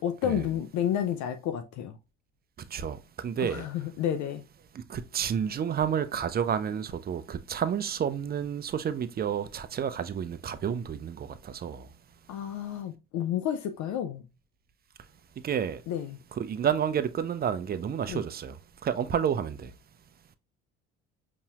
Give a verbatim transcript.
어떤 네. 맥락인지 알 것 같아요. 그쵸. 근데 네네. 그 진중함을 가져가면서도 그 참을 수 없는 소셜미디어 자체가 가지고 있는 가벼움도 있는 것 같아서. 아, 뭐가 있을까요? 이게 네. 그 인간관계를 끊는다는 게 너무나 쉬워졌어요. 그냥 언팔로우 하면 돼.